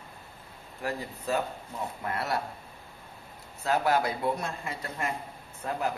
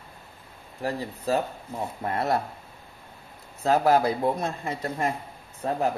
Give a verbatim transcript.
Lên dùm shop một mã là sáu ba bảy bốn hai trăm hai mươi, sáu ba